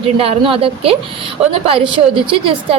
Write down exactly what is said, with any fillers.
ായിരുന്നു അതൊക്കെ ഒന്ന് പരിശോധിച്ച് ജസ്റ്റ്